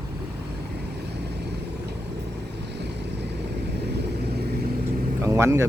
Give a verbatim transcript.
กลางวันก็